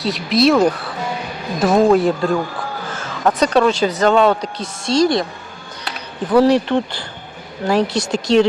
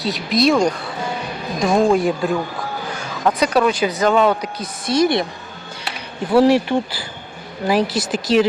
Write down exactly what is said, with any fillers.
Таких білих двоє брюк. А це, коротше, взяла отакі сірі. І вони тут на якісь такі